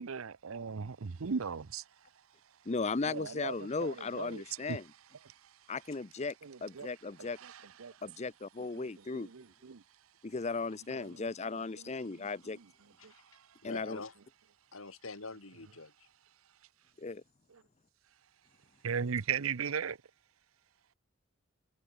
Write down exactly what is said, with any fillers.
Yeah, uh, he knows. No, I'm not gonna say I don't know. I don't understand. I can object, object, object, object the whole way through because I don't understand, Judge. I don't understand you. I object, and I don't. I don't, I don't stand under you, Judge. Yeah. Can you? Can you do that?